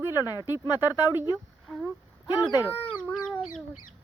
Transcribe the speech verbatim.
kilo ના ટીપમાં તરતા આવડી ગયું કેટલું તર્યો